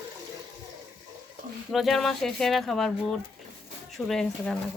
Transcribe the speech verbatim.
রোজার মাসে সেরা খাবার বুট শুরু হয়ে গেছে রান্না।